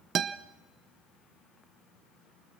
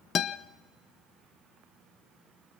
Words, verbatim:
(no speech)